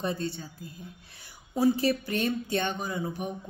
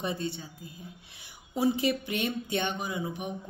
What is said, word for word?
दी जाती है। उनके प्रेम, त्याग और अनुभव को